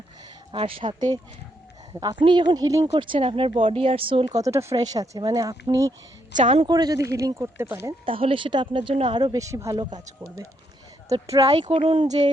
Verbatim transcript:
আর সাথে আপনি যখন হিলিং করছেন আপনার বডি আর সোল কতটা ফ্রেশ আছে, মানে আপনি চান করে যদি হিলিং করতে পারেন তাহলে সেটা আপনার জন্য আরও বেশি ভালো কাজ করবে। তো ট্রাই করুন যে